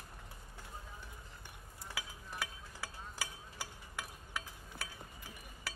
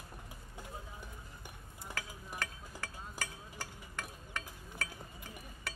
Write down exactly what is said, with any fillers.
(no speech)